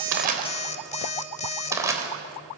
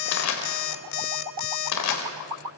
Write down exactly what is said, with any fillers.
(no speech)